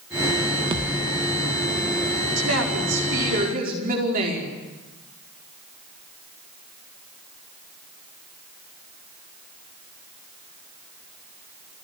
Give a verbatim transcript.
Snap and Speed are his middle name.